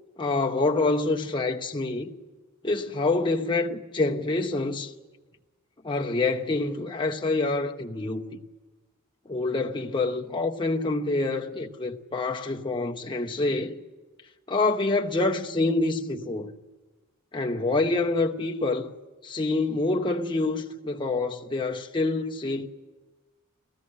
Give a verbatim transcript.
Uh, what also strikes me is how different generations are reacting to S I R in U P. Older people often compare it with past reforms and say, oh, we have just seen this before. And while younger people seem more confused because they are still seeing